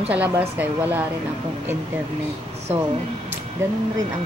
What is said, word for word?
Sa labas kay wala rin akong internet. So, ganun rin ang